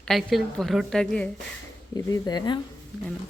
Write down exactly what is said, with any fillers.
actually ಪರೋಟಾಗೆ ಇದಿದೆ ಏನಂತಾರೆ